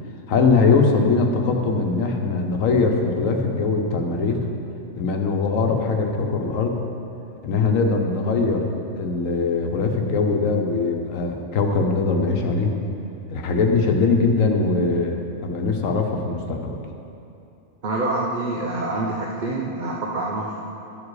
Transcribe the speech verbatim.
هل هيوصل بينا التقدم ان احنا نغير في الغلاف الجوي بتاع المريخ بما انه هو اقرب حاجه لكوكب الارض، ان احنا نقدر نغير الغلاف الجوي ده ويبقى كوكب نقدر نعيش عليه؟ الحاجات دي شداني جدا وابقى نفسي اعرفها في المستقبل. انا بقى عندي عندي حاجتين افكر عنهم